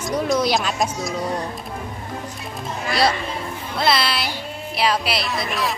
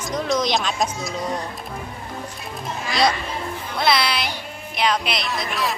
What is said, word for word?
Dulu yang atas dulu. Yuk, mulai. Ya oke, itu dulu.